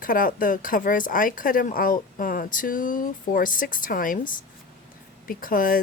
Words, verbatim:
cut out the covers. I cut them out uh, two, four, six times because